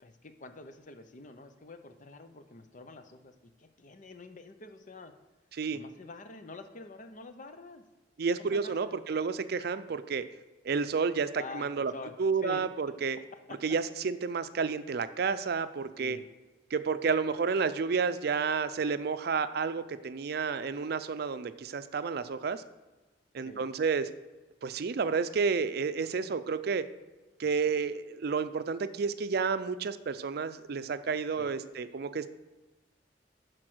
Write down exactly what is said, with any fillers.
Es que cuántas veces el vecino, ¿no? Es que voy a cortar el árbol porque me estorban las hojas. ¿Y qué tiene? No inventes, o sea, nomás se Sí. barre, no las quieres barrer, no las barras. Y es No pasa curioso, ¿no? nada. Porque luego se quejan porque el sol ya está Ah, quemando el la sol, pintura, sí. porque, porque ya se siente más caliente la casa, Sí, porque, que porque a lo mejor en las lluvias ya se le moja algo que tenía en una zona donde quizá estaban las hojas. sí, Entonces, pues sí, la verdad es que e- es eso. Creo que, que lo importante aquí es que ya a muchas personas les ha caído sí. este, como que